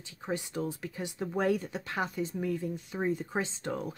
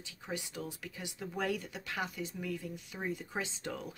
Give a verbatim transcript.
crystals, because the way that the path is moving through the crystal